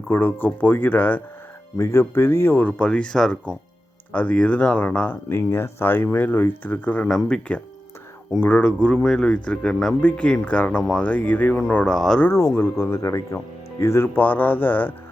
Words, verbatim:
கொடுக்க போகிற மிகப்பெரிய ஒரு பரிசாக இருக்கும். அது எதனாலனா நீங்கள் சாய் மேல் வைத்திருக்கிற நம்பிக்கை, உங்களோட குரு மேல் வைத்திருக்கிற நம்பிக்கையின் காரணமாக இறைவனோட அருள் உங்களுக்கு வந்து கிடைக்கும். எதிர்பாராத